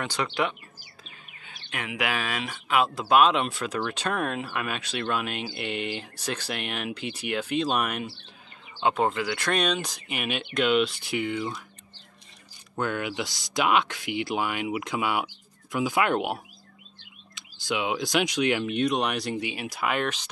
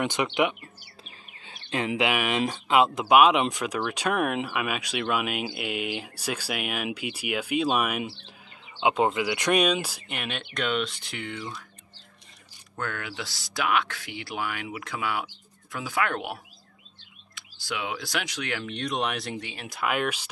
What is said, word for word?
It's hooked up. And then out the bottom for the return, I'm actually running a six A N P T F E line up over the trans, and it goes to where the stock feed line would come out from the firewall. So essentially I'm utilizing the entire stock